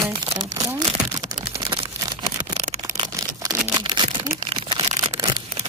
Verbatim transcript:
Esta acá. Este.